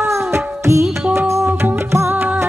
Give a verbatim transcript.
நீ போகும்